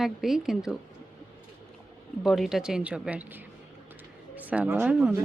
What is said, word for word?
থাকবেই, কিন্তু বডিটা চেঞ্জ হবে আর কি। সালোয়ার